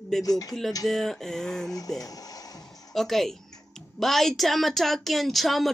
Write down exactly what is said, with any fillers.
baby pillar there, and bam. Okay, bye time attack and charm